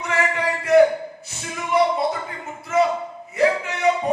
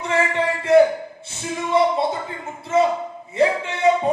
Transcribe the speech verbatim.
ఏంటంటే సిలువ మొదటి ముద్ర ఏంటయ్యా?